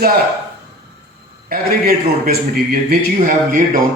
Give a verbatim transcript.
aggregate road based material which you have laid down